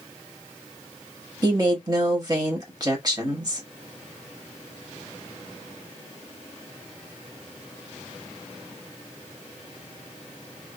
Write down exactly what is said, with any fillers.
He made no vain objections.